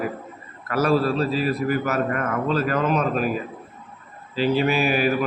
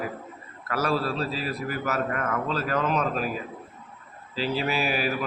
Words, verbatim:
கள்ளக்குறிச்சி வந்து ஜிஹெச்சி போய் பாருங்கள், அவ்வளோ கேவலமாக இருக்கும். நீங்கள் எங்கேயுமே இது